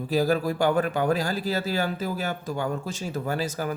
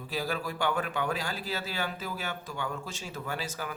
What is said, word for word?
क्योंकि अगर कोई पावर पावर यहाँ लिखी जाती है जानते हो क्या आप, तो पावर कुछ नहीं, तो वन है इसका मतलब